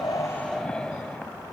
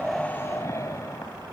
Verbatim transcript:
(no speech)